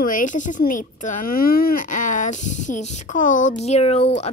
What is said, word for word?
Anyways, this is Nathan. Uh, he's called Zero